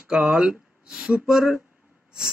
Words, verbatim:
called super